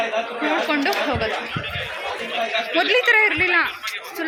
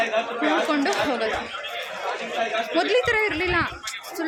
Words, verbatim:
ನೋಡಿಕೊಂಡು ಹೋಗೋದು. ಮೊದಲು ಈ ಥರ ಇರಲಿಲ್ಲ.